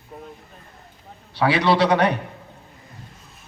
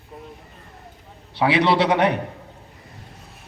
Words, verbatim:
सांगितलं होतं का नाही?